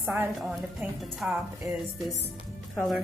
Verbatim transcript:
decided on to paint the top is this color